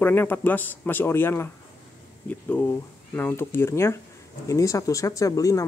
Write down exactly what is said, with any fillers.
ukurannya empat belas, masih orian lah gitu. Nah untuk gearnya ini satu set saya beli enam